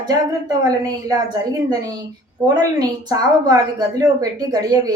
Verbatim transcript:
అజాగ్రత్త వలనే ఇలా జరిగిందని కోడలిని చావబాది గదిలో పెట్టి గడియ